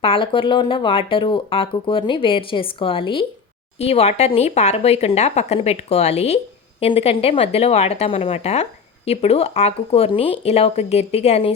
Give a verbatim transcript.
పాలకూరలో ఉన్న వాటరు ఆకుకూరని వేరు చేసుకోవాలి. ఈ వాటర్ని పారబోయకుండా పక్కన పెట్టుకోవాలి, ఎందుకంటే మధ్యలో వాడతామన్నమాట. ఇప్పుడు ఆకుకూరని ఇలా ఒక గెట్టి కానీ